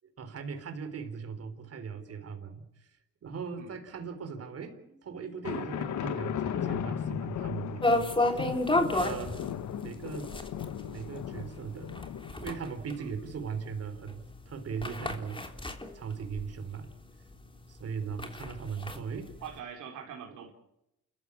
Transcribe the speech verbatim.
呃，还没看这个电影之前，我都不太了解他们。然后在看这个过程当中，诶，透过一部电影就慢慢了解到喜欢他们每 The 个 Flapping Dog Door. 每个每个角色的，因为他们毕竟也不是完全的很特别厉害的超级英雄嘛，所以呢，我看到他们之后，诶，发财的时候他根本不懂。